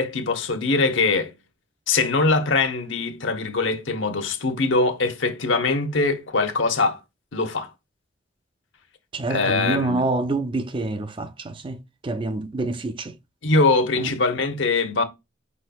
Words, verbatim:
E ti posso dire che se non la prendi, tra virgolette, in modo stupido, effettivamente qualcosa lo fa. Certo, ma io non Ehm, ho dubbi che lo faccia, sì, che abbia un beneficio. io Eh. principalmente